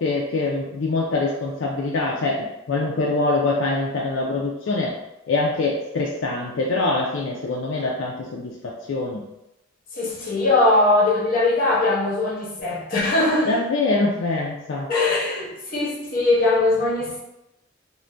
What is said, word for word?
che di molta responsabilità, cioè qualunque ruolo puoi fare all'interno della produzione è anche stressante, però alla fine secondo me dà tante soddisfazioni. Sì, sì, io devo dire la verità, piango su ogni set. Davvero, pensa. Sì, sì, piango su ogni set.